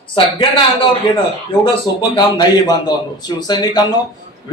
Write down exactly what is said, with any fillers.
सगळ्यांना अंगावर घेणं एवढं सोपं काम नाहीये बांधवांनो. शिवसैनिकांनो,